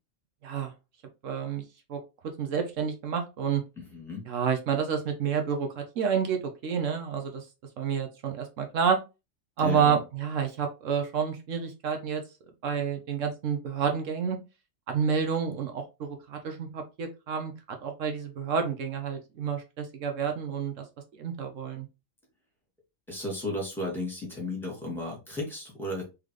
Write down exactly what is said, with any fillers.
Ja, ich habe, äh, mich vor Kurzem selbstständig gemacht und Mhm. ja, ich meine, dass das mit mehr Bürokratie eingeht, okay, ne? Also, das das war mir jetzt schon erst mal klar. Ja. Aber ja, ich habe, äh, schon Schwierigkeiten jetzt bei den ganzen Behördengängen, Anmeldungen und auch bürokratischem Papierkram, grad auch, weil diese Behördengänge halt immer stressiger werden und das, was die Ämter wollen. Ist das so, dass du allerdings die Termine auch immer kriegst oder